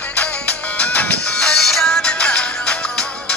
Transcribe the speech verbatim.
(no speech)